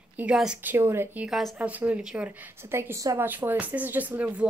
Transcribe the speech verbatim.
You guys killed it. You guys absolutely killed it. So thank you so much for this. This is just a little vlog.